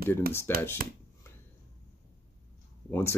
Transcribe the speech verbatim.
did in the stat sheet. Once